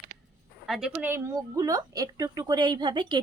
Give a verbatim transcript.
আর দেখুন এই মুখগুলো একটু একটু করে এইভাবে কেটে